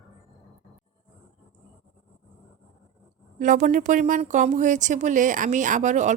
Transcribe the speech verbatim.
লবণের পরিমাণ কম হয়েছে বলে আমি আবারও